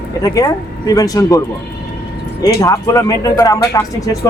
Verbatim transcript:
এটাকে প্রিভেনশন করব। এই ধাপগুলো মেনটেন করে আমরা কাজটি শেষ